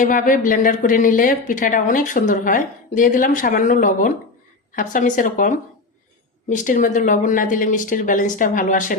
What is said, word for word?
এভাবে ব্লেন্ডার করে নিলে পিঠাটা অনেক সুন্দর হয়। দিয়ে দিলাম সামান্য লবণ, হাফ চামচের কম। মিষ্টির মধ্যে লবণ না দিলে মিষ্টির ব্যালেন্সটা ভালো আসে